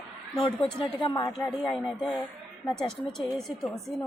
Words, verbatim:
నోటికి వచ్చినట్టుగా మాట్లాడి ఆయన అయితే నా చెస్ట్ మీద చేసి తోసి